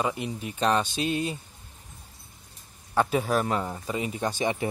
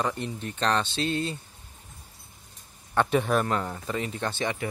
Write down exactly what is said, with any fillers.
terindikasi ada hama, terindikasi ada